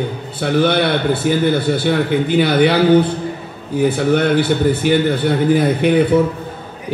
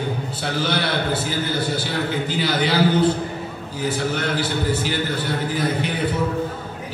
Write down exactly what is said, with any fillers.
Saludar al presidente de la Asociación Argentina de Angus y de saludar al vicepresidente de la Asociación Argentina de Hereford.